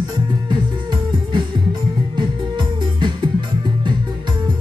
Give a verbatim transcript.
(no speech)